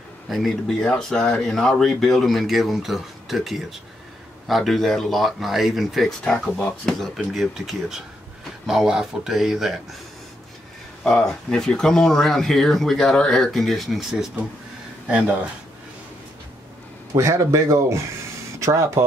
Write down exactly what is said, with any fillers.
They need to be outside, and I'll rebuild them and give them to, to kids. I do that a lot, and I even fix tackle boxes up and give to kids. My wife will tell you that. Uh, and if you come on around here, we got our air conditioning system, and uh, we had a big old tripod